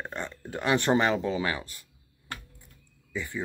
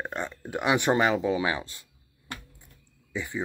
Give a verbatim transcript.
uh, unsurmountable amounts. If you're